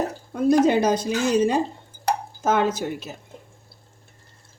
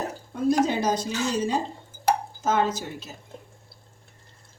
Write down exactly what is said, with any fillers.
ഒന്നും ചെയ്യേണ്ട ആവശ്യമില്ലെങ്കിൽ ഇതിനെ താളിച്ചൊഴിക്കാം.